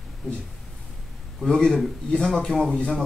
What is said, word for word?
그지? 여기도 이 삼각형하고 이 삼각형